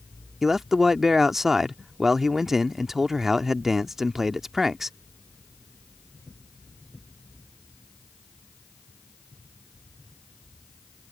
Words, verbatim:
He left the white bear outside while he went in and told her how it had danced and played its pranks.